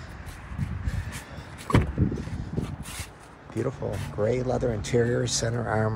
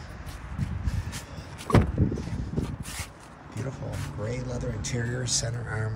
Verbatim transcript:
Beautiful gray leather interior, center arm.